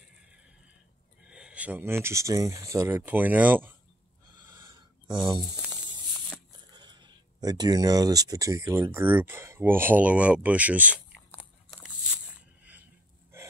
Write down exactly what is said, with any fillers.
Something interesting I thought I'd point out. Um, I do know this particular group will hollow out bushes.